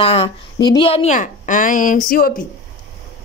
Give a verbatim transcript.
Ah, Bibia ni a, ah, C O P.